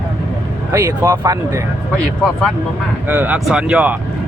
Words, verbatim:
พระเอกฟอฟันเด้พระเอกฟอฟันมากๆเอออักษรย่อ